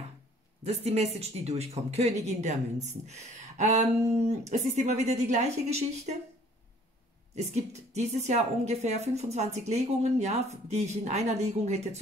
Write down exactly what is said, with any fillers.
Das ist die Message, die durchkommt. Königin der Münzen. Ähm, es ist immer wieder die gleiche Geschichte. Es gibt dieses Jahr ungefähr fünfundzwanzig Legungen, ja, die ich in einer Legung hätte